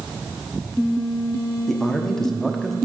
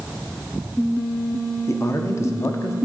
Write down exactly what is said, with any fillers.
The army does not